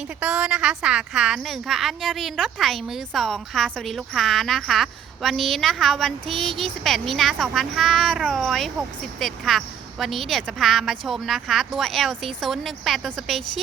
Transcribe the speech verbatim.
แท็กเตอร์นะคะสาขาหนึ่งค่ะอัญญรินรถไถมือสองค่ะสวัสดีลูกค้านะคะวันนี้นะคะวันที่ยี่สิบแปดมีนาคมสองพันห้าร้อยหกสิบเจ็ดค่ะวันนี้เดี๋ยวจะพามาชมนะคะตัว แอล ซี ศูนย์ หนึ่งแปด ตัวสเปเชียล